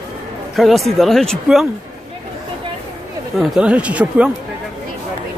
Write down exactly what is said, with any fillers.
开到西，等那些去不用，嗯，等那些去去不用。